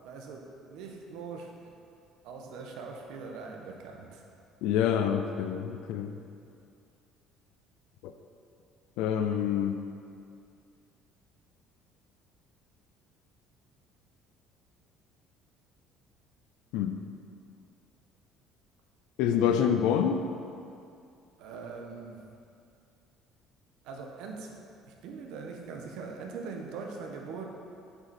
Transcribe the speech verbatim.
Also nicht nur aus der Schauspielerei bekannt. Ja, okay, okay. Ähm, hm. Ist in Deutschland geboren? Ähm, also, ich bin mir da nicht ganz sicher. Entweder in Deutschland geboren